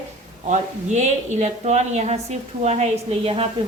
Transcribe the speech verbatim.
और ये इलेक्ट्रॉन यहाँ शिफ्ट हुआ है, इसलिए यहाँ पे